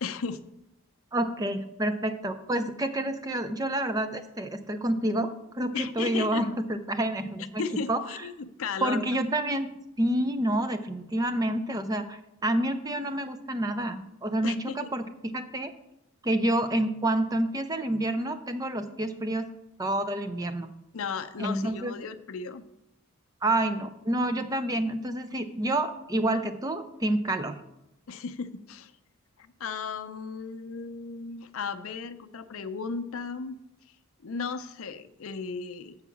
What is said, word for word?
Ok, perfecto. Pues, ¿qué crees que yo, yo la verdad este, estoy contigo? Creo que tú y yo vamos a estar en el mismo equipo, Calor, porque ¿no? yo también, sí, no, definitivamente. O sea, a mí el frío no me gusta nada. O sea, me choca porque fíjate que yo en cuanto empieza el invierno tengo los pies fríos todo el invierno. No, no, sí, yo Entonces, odio el frío. ay, no, no, yo también. Entonces, sí, yo, igual que tú, team calor. Am, a ver, otra pregunta. No sé. eh,